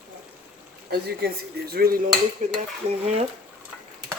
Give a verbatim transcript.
As you can see, there's really no liquid left in here.